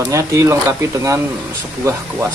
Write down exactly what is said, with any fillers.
dilengkapi dengan sebuah kuas.